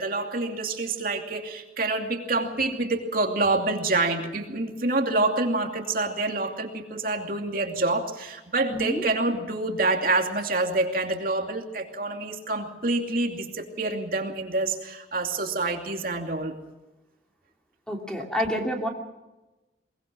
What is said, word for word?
The local industries like uh, cannot be compete with the co- global giant. If, if you know the local markets are there, local peoples are doing their jobs, but they Mhm. cannot do that as much as they can. The global economy is completely disappearing them in this uh, societies and all. Okay, I get your point.